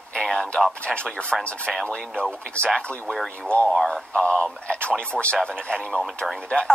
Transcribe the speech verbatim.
and uh, potentially your friends and family know exactly where you are um, at twenty-four seven at any moment during the day.